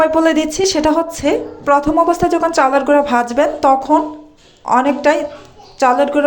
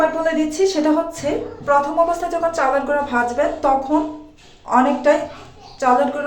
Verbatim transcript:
বলে দিচ্ছি, সেটা হচ্ছে প্রথম অবস্থায় যখন চালের গুঁড়া ভাজবেন তখন অনেকটাই চালের গুঁড়া